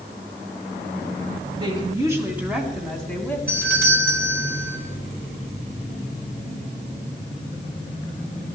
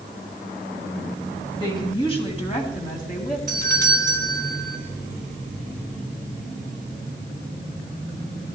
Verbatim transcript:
They can usually direct them as they whip.